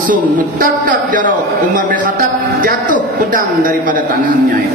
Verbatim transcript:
langsung menabrak Jarrah. Umar bin Khattab jatuh pedang daripada tangannya.